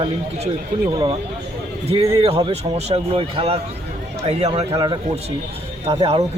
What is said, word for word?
কালীন কিছু এক্ষুনি হলো না, ধীরে ধীরে হবে সমস্যাগুলো। ওই খেলা এই যে আমরা খেলাটা করছি তাতে আরও